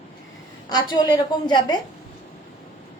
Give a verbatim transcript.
আঁচল এরকম যাবে,